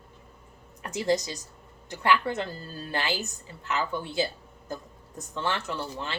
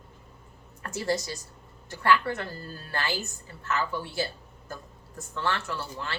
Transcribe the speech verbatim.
delicious. The crackers are nice and powerful. You get the, the cilantro and the lime